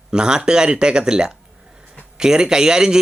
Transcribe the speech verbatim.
നാട്ടുകാരിട്ടേക്കത്തില്ല. കയറി കൈകാര്യം